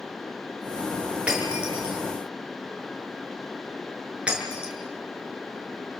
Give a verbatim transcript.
(no speech)